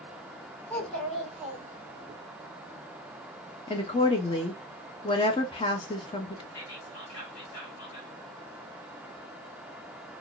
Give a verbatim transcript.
And accordingly, whatever passes from